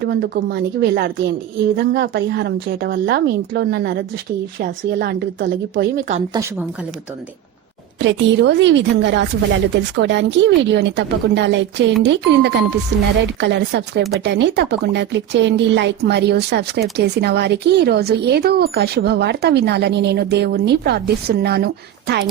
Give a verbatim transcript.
ముందు గుమ్మానికి వేలాడదీయండి. ఈ విధంగా పరిహారం చేయటం వల్ల మీ ఇంట్లో ఉన్న నరదృష్టి, ఈర్ష్య, అసూయ లాంటివి తొలగిపోయి మీకు అంత శుభం కలుగుతుంది. ప్రతిరోజు ఈ విధంగా రాశి ఫలాలు తెలుసుకోవడానికి వీడియోని తప్పకుండా లైక్ చేయండి. క్రింద కనిపిస్తున్న రెడ్ కలర్ సబ్స్క్రైబ్ బటన్ ని తప్పకుండా క్లిక్ చేయండి. లైక్ మరియు సబ్స్క్రైబ్ చేసిన వారికి ఈ రోజు ఏదో ఒక శుభవార్త వినాలని నేను దేవుణ్ణి ప్రార్థిస్తున్నాను. థ్యాంక్